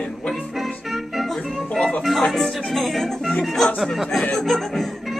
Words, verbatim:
And wafers with lava. Constipan. Constipan.